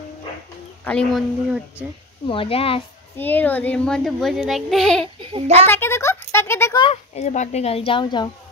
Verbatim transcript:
কালী মন্দির হচ্ছে, মজা আসছে রোদের মধ্যে বসে থাকতে। তাকে দেখো, তাকে দেখো, এই যে বার্থডে গার্ল, যাও যাও।